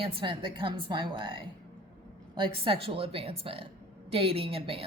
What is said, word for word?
advancement that comes my way, like sexual advancement, dating advancement.